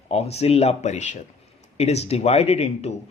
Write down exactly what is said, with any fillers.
of Zilla Parishad. It is divided into